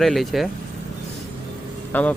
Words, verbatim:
ભરેલી છે. આમાં